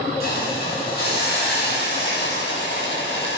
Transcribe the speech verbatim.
(no speech)